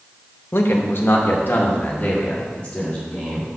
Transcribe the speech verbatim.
Lincoln was not yet done with Vandalia, its dinners of game.